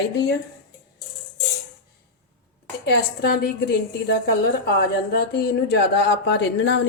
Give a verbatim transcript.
ਚਾਹੀਦੀ ਆ ਤੇ ਇਸ ਤਰ੍ਹਾਂ ਦੀ ਗ੍ਰੀਨ ਟੀ ਦਾ ਕਲਰ ਆ ਜਾਂਦਾ ਤੇ ਇਹਨੂੰ ਜ਼ਿਆਦਾ ਆਪਾਂ ਰਿੰਨਣਾ